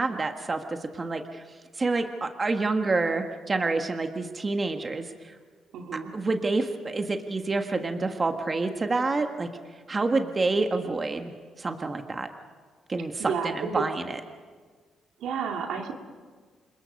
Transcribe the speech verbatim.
have that self-discipline, like say like our younger generation, like these teenagers, mm-hmm. would they, is it easier for them to fall prey to that? Like how would they avoid something like that, getting sucked yeah, in and buying it? Yeah, I